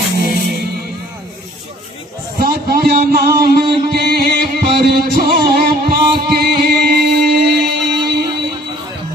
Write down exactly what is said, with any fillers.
सत्य नाम के परछाओं पाके